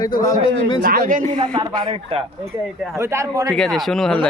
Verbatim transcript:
ঠিক আছে সোনু হালদার।